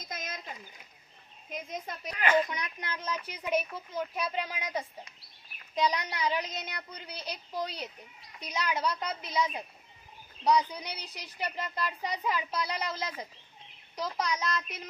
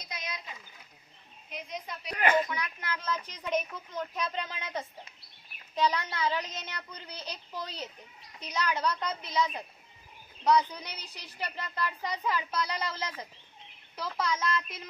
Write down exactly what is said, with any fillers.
तयार करणार. हे जे सफेद कोकणात नारळाची झाडे खूप मोठ्या प्रमाणात असतात. त्याला नारळ येण्यापूर्वी एक पोळी येते, तिला आडवा काप दिला जातो. बाजूने विशिष्ट प्रकारचा झाडपाला लावला जातो. तो पाला आतील